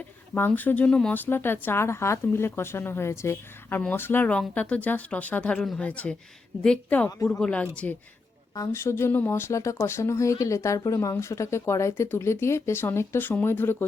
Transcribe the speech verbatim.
মাংসের জন্য মশলাটা চার হাত মিলে কষানো হয়েছে, আর মশলার রঙটা তো জাস্ট অসাধারণ হয়েছে, দেখতে অপূর্ব লাগছে। মাংসের জন্য মশলাটা কষানো হয়ে গেলে তারপরে মাংসটাকে কড়াইতে তুলে দিয়ে বেশ অনেকটা সময় ধরে